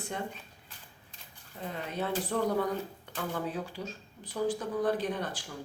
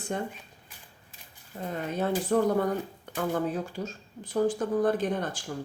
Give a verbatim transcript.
Yani zorlamanın anlamı yoktur. Sonuçta bunlar genel açılım.